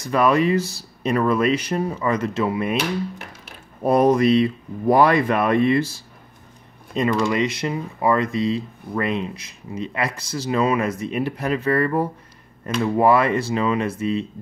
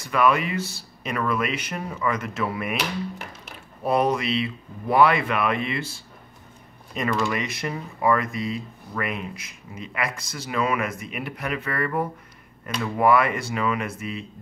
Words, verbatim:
values in a relation are the domain. All the y values in a relation are the range. And the x is known as the independent variable, and the y is known as the